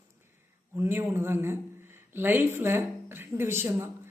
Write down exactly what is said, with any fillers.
ஒன்றே ஒன்று தாங்க. லைஃப்பில் ரெண்டு விஷயந்தான்.